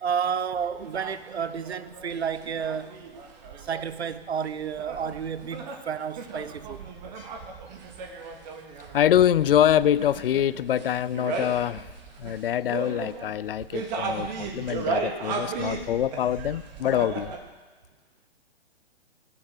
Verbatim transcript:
uh, when it uh, doesn't feel like a sacrifice, or uh, are you a big fan of spicy food? I do enjoy a bit of heat, but I am not a, a daredevil. Like I like it when it complement the other flavors, not overpower them. What about you?